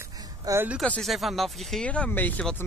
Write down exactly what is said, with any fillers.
Uh, Lucas is even aan het navigeren, een beetje wat